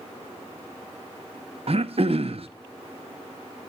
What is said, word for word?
(no speech)